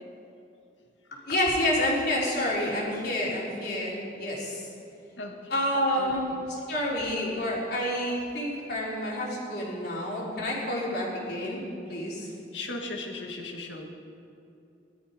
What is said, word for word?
Yes, yes, I'm here. Sorry, I'm here. I'm here. Yes. Okay. Um, sorry, but I think um I have to go now. Can I call you back again, please? Sure, sure, sure, sure, sure, sure, sure.